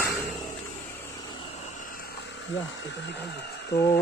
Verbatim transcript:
या तो